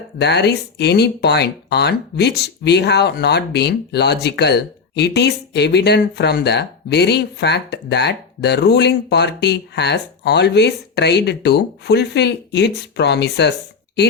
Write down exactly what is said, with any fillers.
there is any point on which we have not been logical. It is evident from the very fact that the ruling party has always tried to fulfill its promises. It